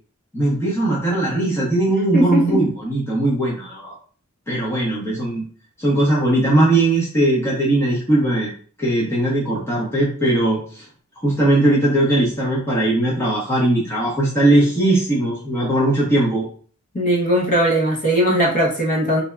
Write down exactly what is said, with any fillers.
me empiezo a matar a la risa. Tienen un humor muy bonito, muy bueno, ¿no? Pero bueno, pues son, son cosas bonitas. Más bien, este, Caterina, discúlpame que tenga que cortarte, pero justamente ahorita tengo que alistarme para irme a trabajar y mi trabajo está lejísimos. Me va a tomar mucho tiempo. Ningún problema. Seguimos la próxima entonces.